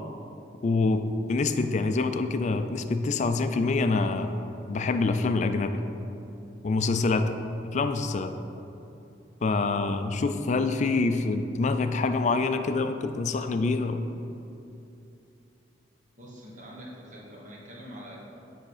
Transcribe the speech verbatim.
وبنسبة يعني زي ما تقول كده بنسبة تسعة وتسعين في المية أنا بحب الأفلام الأجنبي والمسلسلات، أفلام ومسلسلات. فشوف هل في في دماغك حاجة معينة كده ممكن تنصحني بيها؟ بص انت عندك في لو هنتكلم على